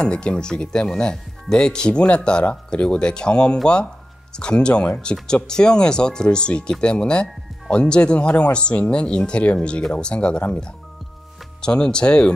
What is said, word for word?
느낌을 주기 때문에 내 기분에 따라 그리고 내 경험과 감정을 직접 투영해서 들을 수 있기 때문에 언제든 활용할 수 있는 인테리어 뮤직이라고 생각을 합니다. 저는 제